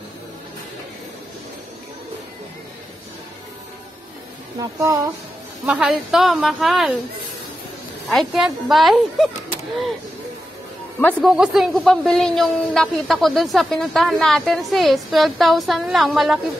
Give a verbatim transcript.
Nako, mahal to, mahal. I can't buy. Mas gugustuhin ko pang bilhin yung nakita ko dun sa pinuntahan natin, sis. twelve thousand lang, malaki